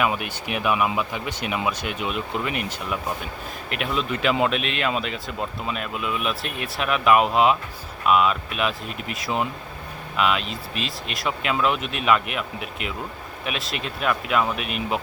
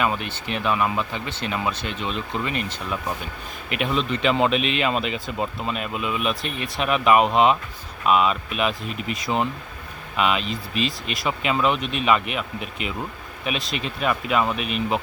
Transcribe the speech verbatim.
আমাদের স্ক্রিনে দেওয়া নাম্বার থাকবে, সেই নাম্বার সাথে যোগাযোগ করবেন, ইনশাল্লাহ পাবেন। এটা হলো দুইটা মডেলেরই আমাদের কাছে বর্তমানে অ্যাভেলেবেল আছে। এছাড়া দাওহা আর প্লাস হিটভিশন, ইসবিস এসব ক্যামেরাও যদি লাগে আপনাদের কেউর, তাহলে সেক্ষেত্রে আপনারা আমাদের ইনবক্স